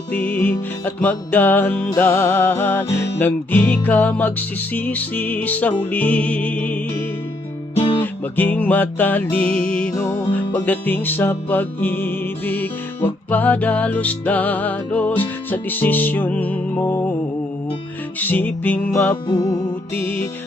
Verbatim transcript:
mabuti at magdahan-dahan nang di ka magsisisi sa huli. Maging matalino pagdating sa pag-ibig, huwag padalos-dalos sa desisyon mo. Isiping mabuti